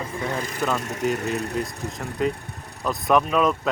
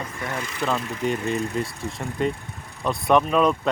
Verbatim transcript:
ਸ਼ਹਿਰ ਸਰਹੰਦ ਦੇ railway station ਤੇ ਔਰ ਸਭ ਨਾਲੋਂ